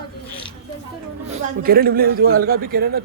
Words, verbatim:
किरण निमले अलगा भी किरण